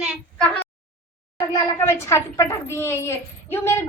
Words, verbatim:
कहाँ लगला लगा मैं छाती पटक दिए ये ये मेरे